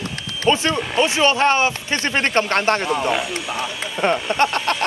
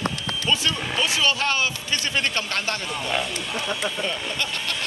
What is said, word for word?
好少好少我睇下 K C 飛啲咁簡單嘅動作。